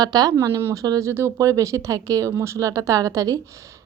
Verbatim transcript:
মশলাটা মানে মশলা যদি উপরে বেশি থাকে মশলাটা তাড়াতাড়ি